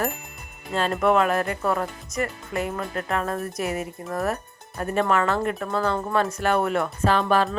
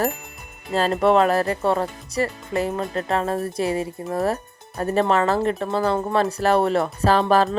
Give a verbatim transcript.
ഞാനിപ്പോൾ വളരെ കുറച്ച് ഫ്ലെയിം ഇട്ടിട്ടാണ് ഇത് ചെയ്തിരിക്കുന്നത്. അതിൻ്റെ മണം കിട്ടുമ്പോൾ നമുക്ക് മനസ്സിലാവുമല്ലോ സാമ്പാറിന്